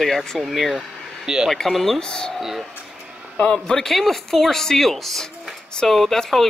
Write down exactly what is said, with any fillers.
the actual mirror. Yeah. Like coming loose. Yeah. Um, but it came with four seals, so that's probably